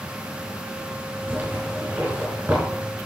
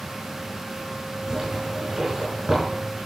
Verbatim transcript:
(no speech)